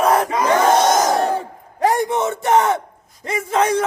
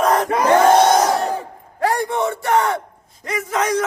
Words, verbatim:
এই মুহূর্তে ইসরায়েল